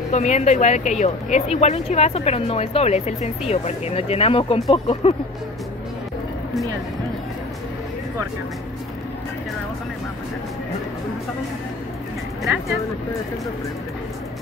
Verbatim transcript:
comiendo igual que yo. Es igual un chivazo, pero no es doble, es el sencillo, porque nos llenamos con poco. Ni al porque me luego también va a pasar. Gracias.